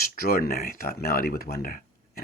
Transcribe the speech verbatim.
Extraordinary, thought Melody with wonder.